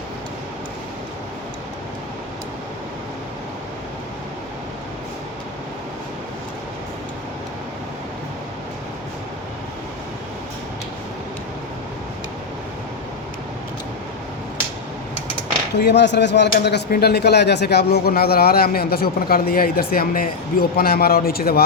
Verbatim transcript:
तो ये हमारे सर्विस वाल के अंदर का स्पिंडल निकला है, जैसे कि आप लोगों को नज़र आ रहा है। हमने अंदर से ओपन कर दिया, इधर से हमने भी ओपन है हमारा और नीचे से